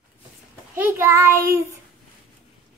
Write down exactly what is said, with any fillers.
Hey guys!